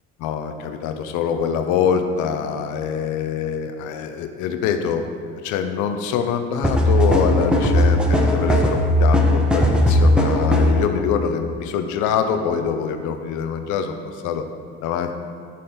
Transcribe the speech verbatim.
No, è capitato solo quella volta, ehm, e e ripeto, cioè non sono andato alla ricerca di dover fare un piatto tradizionale. Io mi ricordo che mi son girato, poi dopo che abbiamo finito di mangiare son passato davan